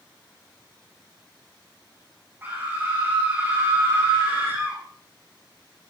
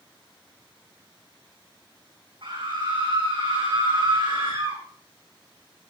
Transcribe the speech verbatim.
(no speech)